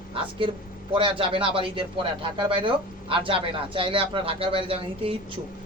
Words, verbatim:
আজকের পরে আর যাবে না, আবার ঈদের পরে ঢাকার বাইরেও আর যাবে না। চাইলে আপনারা ঢাকার বাইরে যাবেন নিতে ইচ্ছুক